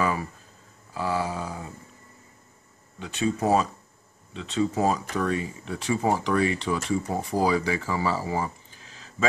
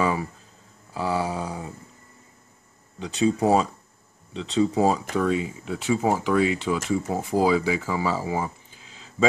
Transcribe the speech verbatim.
from uh, the two point the two point three the two point three to a two point four if they come out one.